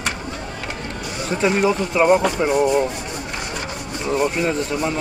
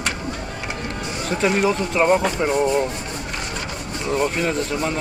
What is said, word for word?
He tenido otros trabajos, pero los fines de semana